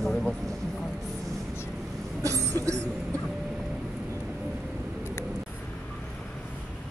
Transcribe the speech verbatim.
乗れますね。